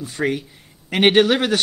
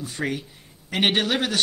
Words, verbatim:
free, and they deliver the